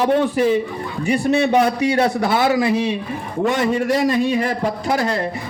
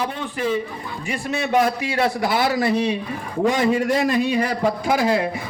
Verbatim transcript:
से जिसमें बहती रसधार नहीं, वह हृदय नहीं है पत्थर है।